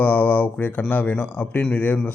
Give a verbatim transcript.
அவளுக்கு கண்ணா வேணும் அப்படின்னு